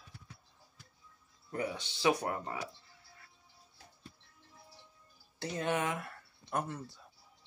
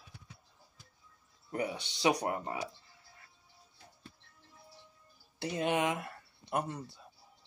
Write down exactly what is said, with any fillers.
Well, so far not. They, uh, um,